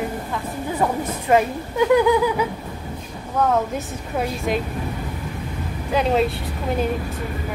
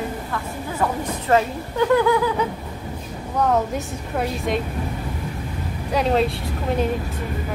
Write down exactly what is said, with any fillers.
Passengers on this train. Wow, this is crazy. Anyway, she's coming in into